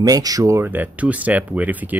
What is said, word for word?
Make sure that two-step verification